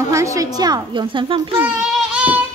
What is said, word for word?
喜欢睡觉，永成放屁。